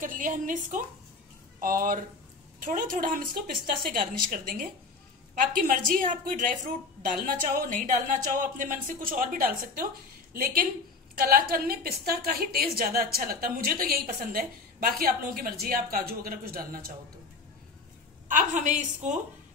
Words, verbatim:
कर लिया हमने इसको, और थोड़ा थोड़ा हम इसको पिस्ता से गार्निश कर देंगे। आपकी मर्जी है, आप कोई ड्राई फ्रूट डालना चाहो, नहीं डालना चाहो, अपने मन से कुछ और भी डाल सकते हो, लेकिन कलाकंद में पिस्ता का ही टेस्ट ज्यादा अच्छा लगता है। मुझे तो यही पसंद है, बाकी आप लोगों की मर्जी है, आप काजू वगैरह कुछ डालना चाहो तो। अब हमें इसको